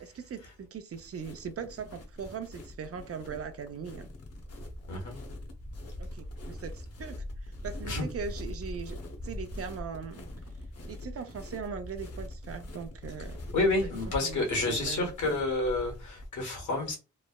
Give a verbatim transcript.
Est-ce que c'est ok, c'est c'est c'est pas du ça comme forum, c'est différent qu'Umbrella Academy, hein? Uh-huh. Ok, c'est parce que je sais que j'ai j'ai tu sais les termes en les titres en français et en anglais des fois diffèrent, donc. Euh, oui oui, parce que je suis sûr que que From